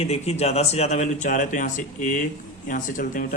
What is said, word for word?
देखिए ज्यादा से ज्यादा वैल्यू चार है तो यहाँ से एक, यहाँ से चलते हैं बेटा